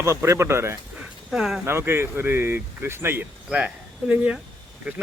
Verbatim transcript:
அப்ப புரியப்பட்டவரே நமக்கு ஒரு கிருஷ்ணய்யன் கிருஷ்ண